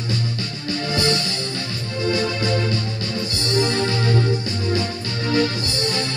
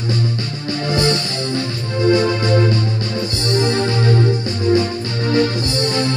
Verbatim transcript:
(no speech)